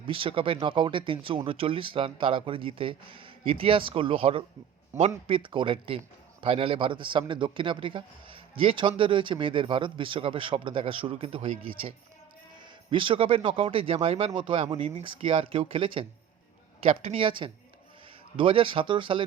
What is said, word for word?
বিশ্বকাপের নকআউটে তিনশো উনচল্লিশ রান তাড়া করে জিতে ইতিহাস করল হরমনপ্রীত কৌরের টিম। ফাইনালে ভারতের সামনে দক্ষিণ আফ্রিকা। যে ছন্দে রয়েছে মেয়েদের ভারত, বিশ্বকাপের স্বপ্ন দেখা শুরু কিন্তু হয়ে গিয়েছে। বিশ্বকাপের নকআউটে জামাইমার মতো এমন ইনিংস কি আর কেউ খেলেছেন? ক্যাপ্টেনই আছেন। দু হাজার সতেরো সালের